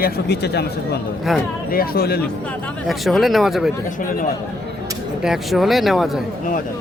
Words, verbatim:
একশো বিশ চাচ্ছে আমার সাথে বন্ধু। হ্যাঁ একশো হলে নেব, একশো হলে নেওয়া যাবে। এটা একশো হলে নেওয়া যায়, এটা একশো হলে নেওয়া যায়, নেওয়া যায়।